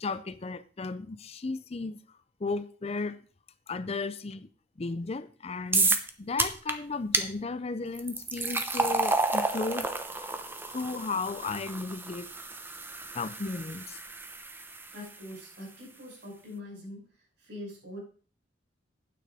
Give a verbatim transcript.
Totally correct. Um, she sees hope where others see danger, and that kind of gentle resilience feels so close to how I navigate tough moments. Of course, uh, Kipo's optimism feels